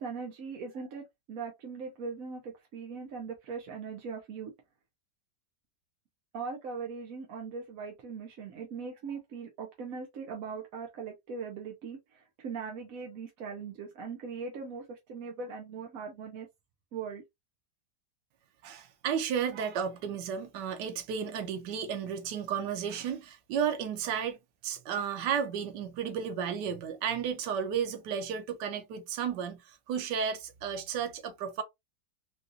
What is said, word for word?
Synergy, isn't it? The accumulate wisdom of experience and the fresh energy of youth, all converging on this vital mission. It makes me feel optimistic about our collective ability to navigate these challenges and create a more sustainable and more harmonious world. I share that optimism. Uh, it's been a deeply enriching conversation. Your insights uh, have been incredibly valuable, and it's always a pleasure to connect with someone who shares uh, such a profound